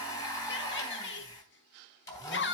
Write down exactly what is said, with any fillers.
(no speech)